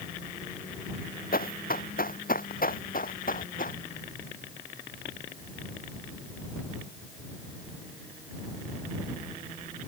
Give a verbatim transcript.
(no speech)